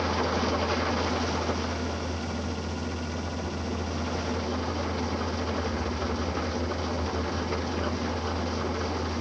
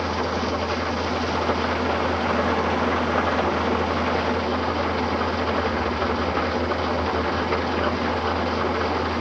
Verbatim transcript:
(no speech)